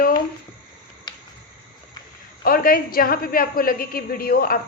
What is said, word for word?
और गाइस जहाँ पे भी आपको लगे कि वीडियो आप